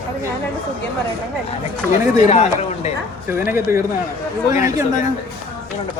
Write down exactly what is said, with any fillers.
സുഖനൊക്കെ തീർന്നതാണ്. സുഖനൊക്കെ തീർന്നതാണ്.